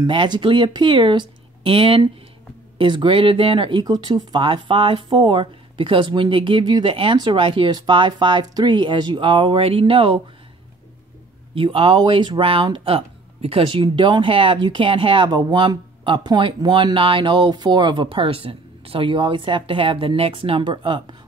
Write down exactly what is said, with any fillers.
magically appears n is greater than or equal to five five four, because when they give you the answer right here is five five three, as you already know, you always round up, because you don't have, you can't have a one a point one nine oh four of a person. So you always have to have the next number up.